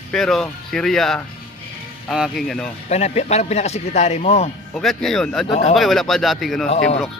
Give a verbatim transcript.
Pero si Ria ang aking ano. Parang, parang pinakasekretary mo. O kahit ngayon, ano, oh, bakit wala pa dating ano, Team Brooks.